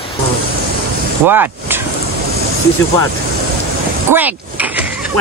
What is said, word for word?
What? This is what? Quack.